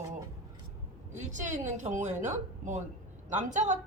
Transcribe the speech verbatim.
어, 일지에 있는 경우에는 뭐 남자 같은